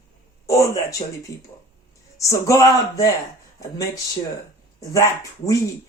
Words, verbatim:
All that, Choli people. So go out there and make sure that we